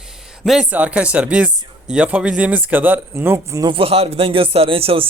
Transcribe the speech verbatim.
Neyse arkadaşlar biz yapabildiğimiz kadar noob, noob'u harbiden göstermeye çalışacağız.